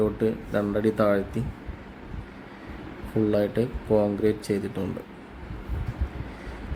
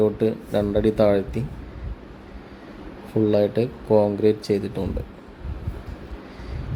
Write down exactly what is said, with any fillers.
ോട്ട് രണ്ടടി താഴ്ത്തി ഫുള്ളായിട്ട് കോൺക്രീറ്റ് ചെയ്തിട്ടുണ്ട്.